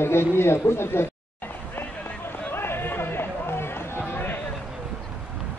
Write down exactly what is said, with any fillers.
كنا